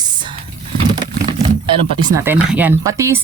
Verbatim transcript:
Anong patis natin? Yan, patis